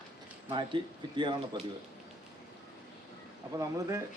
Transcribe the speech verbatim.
മാറ്റി ഫിറ്റ് ചെയ്യാനാണ് പതിവ്. അപ്പോൾ നമ്മളിത്